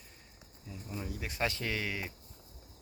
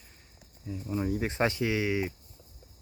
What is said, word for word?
네, 오늘 이백사십